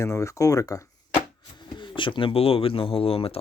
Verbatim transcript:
Нових коврика, щоб не було видно голого металу.